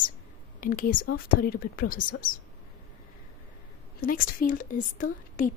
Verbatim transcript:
in case of thirty-two bit processors. The next field is the T